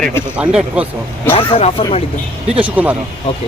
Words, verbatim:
Hundred course ಯಾರು sir offer ಮಾಡಿದ್ದು? D K Shivakumar. Okay,